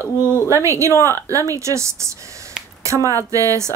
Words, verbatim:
let me, you know what, let me just come at this